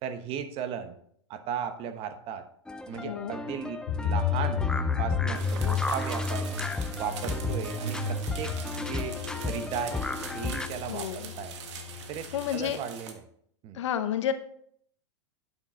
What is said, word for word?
तर हे चलन आता आपल्या भारतात म्हणजे हो. अगदी लहानपासून तर मोठा व्यापारी वापरतोय आणि प्रत्येक जे खरीदार आहे तेही त्याला हो. वापरत आहे. तर हे हो, म्हणजे चलन वाढलेलं आहे. हं. हां, म्हणजे